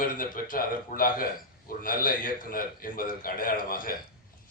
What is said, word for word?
விருது பெற்று அதற்குள்ளாக ஒரு நல்ல இயக்குனர் என்பதற்கு அடையாளமாக